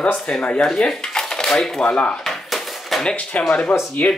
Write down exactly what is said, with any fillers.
रस है ना यार ये बाइक वाला। नेक्स्ट है हमारे पास ये